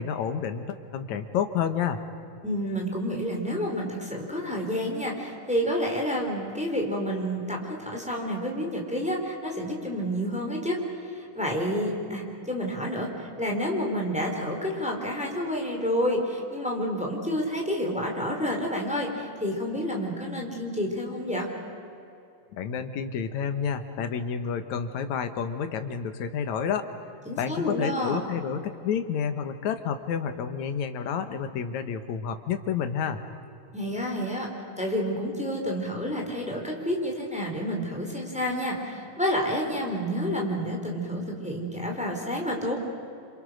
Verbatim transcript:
nó ổn định tâm trạng tốt hơn nha. Ừm, mình cũng nghĩ là nếu mà mình thật sự có thời gian nha, thì có lẽ là cái việc mà mình tập hít thở sâu nè với viết nhật ký á, nó sẽ giúp cho mình nhiều hơn ấy chứ. Vậy, à, cho mình hỏi nữa là nếu mà mình đã thử kết hợp cả hai thói quen này rồi, nhưng mà mình vẫn chưa thấy cái hiệu quả rõ rệt đó bạn ơi, thì không biết là mình có nên kiên trì thêm không vậy? Bạn nên kiên trì thêm nha, tại vì nhiều người cần phải vài tuần mới cảm nhận được sự thay đổi đó. Chính Bạn xác cũng có luôn thể thử đó. thay đổi cách viết nè, hoặc là kết hợp thêm hoạt động nhẹ nhàng nào đó để mà tìm ra điều phù hợp nhất với mình ha. Hay á, hay á, tại vì mình cũng chưa từng thử là thay đổi cách viết như thế nào để mình thử xem sao nha. Với lại á nha, mình nhớ là mình đã từng thử thực hiện cả vào sáng và tối